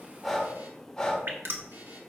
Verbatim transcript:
(no speech)